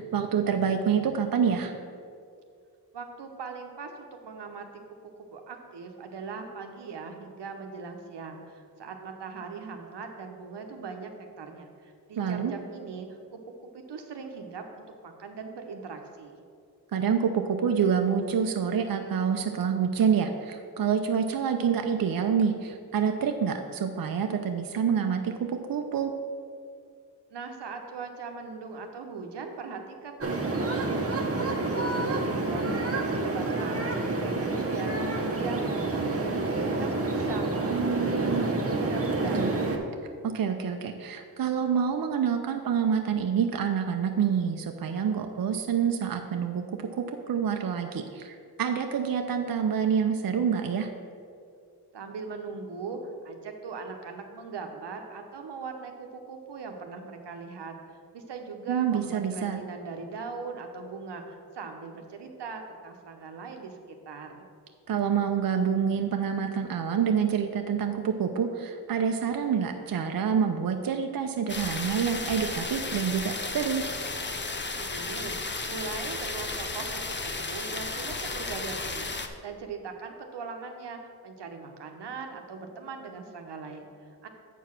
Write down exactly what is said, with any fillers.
Waktu terbaiknya itu kapan ya? Waktu paling pas untuk mengamati kupu-kupu aktif adalah pagi ya hingga menjelang siang. Saat matahari hangat dan bunga itu banyak nektarnya. Di jam-jam Lalu, ini, kupu-kupu itu sering hinggap untuk makan dan berinteraksi. kadang kupu-kupu juga muncul sore atau setelah hujan ya. Kalau cuaca lagi nggak ideal nih, ada trik nggak supaya tetap bisa mengamati kupu-kupu? Nah, saat cuaca mendung atau hujan, perhatikan tuh kondisi kupu-kupu seperti warna, kelembapan, jenisnya, dan kupu-kupu yang bisa mengikuti ritme yang bulan. Oke, oke, oke. Kalau mau mengenalkan pengamatan ini ke anak-anak nih, supaya nggak bosen saat menunggu kupu-kupu keluar lagi. Ada kegiatan tambahan yang seru nggak ya? Sambil menunggu, ajak tuh anak-anak menggambar atau mewarnai kupu-kupu yang pernah mereka lihat. Bisa juga Hmm, membuat bisa-bisa. kerajinan dari daun atau bunga sambil bercerita tentang serangga lain di sekitar. Kalau mau gabungin pengamatan alam dengan cerita tentang kupu-kupu, ada saran nggak cara membuat cerita sederhana yang edukatif dan juga seru? Begini, mulai dengan tokoh kupu-kupu yang punya satu gaya unik dan ceritakan petualangannya mencari makanan atau berteman dengan serangga lain.